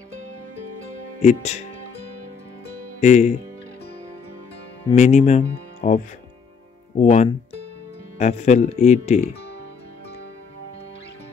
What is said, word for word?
it a minimum of one F L A T